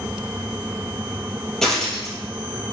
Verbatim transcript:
(no speech)